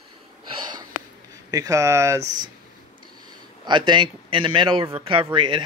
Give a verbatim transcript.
because I think in the middle of recovery it